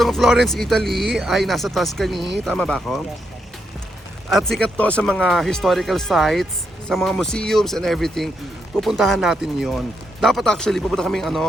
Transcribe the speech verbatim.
Ang Florence, Italy ay nasa Tuscany, tama ba ako? Yes. At sikat to sa mga historical sites, sa mga museums and everything. Pupuntahan natin yon. Dapat actually pupunta kaming ano,